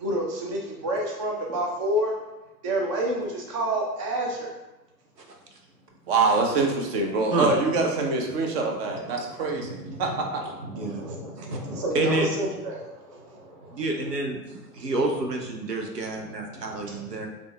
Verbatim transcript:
who the Tsuniki branch from, the Bafour, their language is called Azure. Wow, that's interesting, bro. Uh, you gotta send me a screenshot of that. That's crazy. So and then, yeah, and then he also mentioned there's Gad, Naphtali in there.